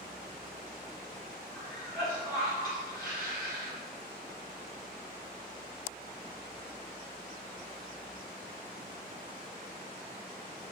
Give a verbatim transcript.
(no speech)